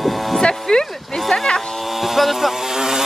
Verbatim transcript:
Ça fume, mais ça marche. Doucement, doucement.